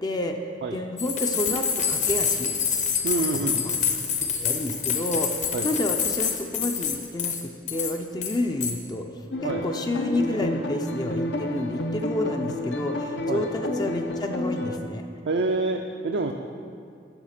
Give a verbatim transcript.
て、はい、で本当にその後駆け足やるんですけど、はい、まだ私はそこまで行ってなくて、割とゆるゆると結構週にぐらいのペースでは行ってるんで行ってる方なんですけど、上達はめっちゃ遠いんですね。へえー、でも